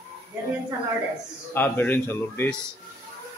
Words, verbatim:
Berrien San Lourdes. Ah, Berrien San Lourdes.